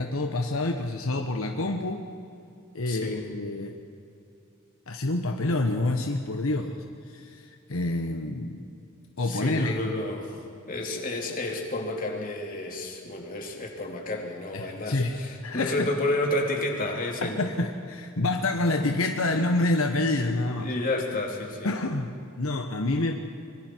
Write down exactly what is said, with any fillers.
todo pasado y procesado por la compu. Eh, sí. eh, hacer un papelón, y vos decís, por Dios. Eh, o ponerle. Sí, no, no, no. Es, es, es Paul McCartney, es, bueno, es, es Paul McCartney, no hay más. Sí. No se le puede poner otra etiqueta. Es el... Basta con la etiqueta del nombre y el apellido, ¿no? Y ya está, sí, sí. No, a mí me.